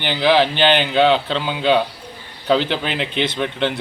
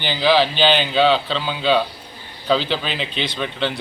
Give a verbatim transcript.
అన్యాయంగా అక్రమంగా కవిత పైన కేసు పెట్టడం